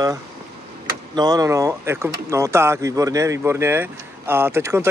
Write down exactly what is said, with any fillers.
No, no, no, jako, no tak, výborně, výborně. A teďkon